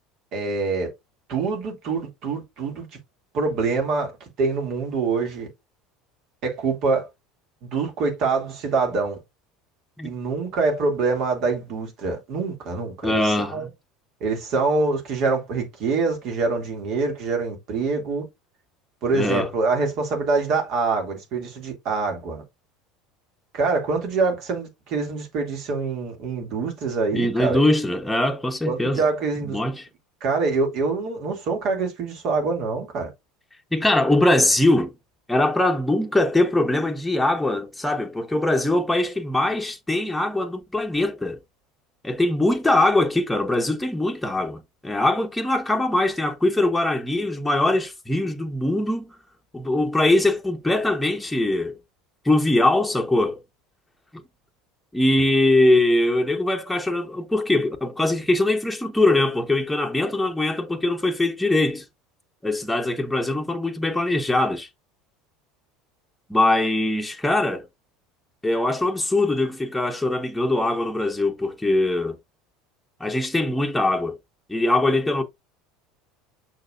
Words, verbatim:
é, tudo, tudo, tudo, tudo de problema que tem no mundo hoje é culpa do coitado do cidadão. E nunca é problema da indústria. Nunca, nunca. Eles Ah, são, eles são os que geram riqueza, que geram dinheiro, que geram emprego. Por é. exemplo, a responsabilidade da água, desperdício de água. Cara, quanto de água que, você não- que eles não desperdiçam em, em indústrias aí, E da cara? indústria, é, com Quanto de certeza. água que eles... Um indus- monte. Cara, eu, eu não, não sou um cara que desperdiça água, não, cara. E, cara, o Brasil era para nunca ter problema de água, sabe? Porque o Brasil é o país que mais tem água no planeta. É, tem muita água aqui, cara. O Brasil tem muita água. É água que não acaba mais. Tem aquífero Guarani, os maiores rios do mundo. O, o país é completamente fluvial, sacou? E o nego vai ficar chorando. Por quê? Por causa da questão da infraestrutura, né? Porque o encanamento não aguenta porque não foi feito direito. As cidades aqui no Brasil não foram muito bem planejadas. Mas, cara, é, eu acho um absurdo o nego ficar choramingando água no Brasil, porque a gente tem muita água. E água literal.